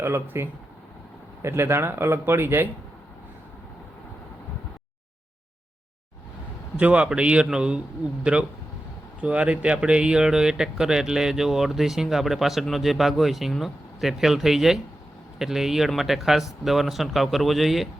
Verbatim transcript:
અલગથી, એટલે દાણા અલગ પડી જાય. જો આપણે ઈયળનો ઉપદ્રવ, જો આ રીતે આપણે ઈયળ એટેક કરે એટલે જો અડધી સિંગ આપણે પાછળનો જે ભાગ હોય સિંગનો તે ફેલ થઈ જાય, એટલે ઈયળ માટે ખાસ દવાનો છંટકાવ કરવો જોઈએ.